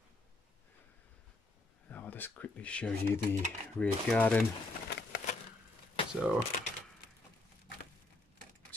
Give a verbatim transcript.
Now I'll just quickly show you the rear garden. So